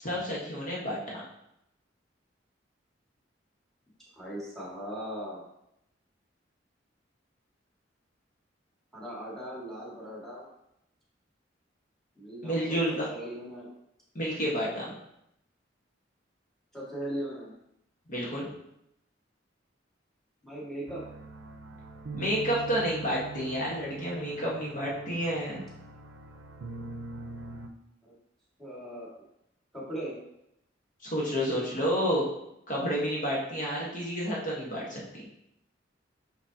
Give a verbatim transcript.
सब सखियों ने बांटा। भाई साहब, हरा आटा, लाल पराठा मिलजुल कर मिलके बांटा। सब सहेलियों ने? बिल्कुल। भाई मेकअप? मेकअप तो नहीं बांटती यार, लड़कियां मेकअप नहीं बांटती हैं। कपड़े? सोच लो सोच लो, कपड़े भी नहीं बांटती, हर किसी के साथ तो नहीं बांट सकती।